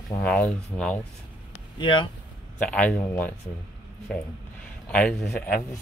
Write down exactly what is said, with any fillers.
from Molly's mouth. Yeah. That I don't want to say. I just, ever